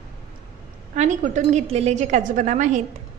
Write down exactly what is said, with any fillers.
आणि कुटून घेतलेले जे काजू बदाम आहेत